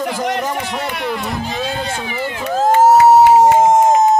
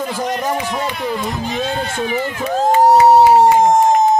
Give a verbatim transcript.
Nos agarramos fuerte, muy bien, excelente.